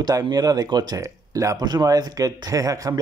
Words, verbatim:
puta mierda de coche. La próxima vez que te ha cambiado